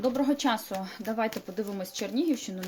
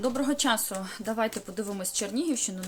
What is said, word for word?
Доброго часу. Давайте подивимось Чернігівщину.